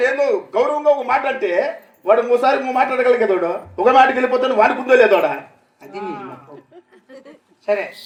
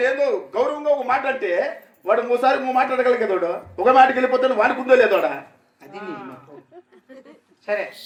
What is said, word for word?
ఏదో గౌరవంగా ఒక మాట అంటే వాడు ఇంకోసారి ఇంకో మాట్లాడగలిగేదోడు ఒక మాటకి వెళ్ళిపోతాను వాడుకుందో లేదోడా అది సరే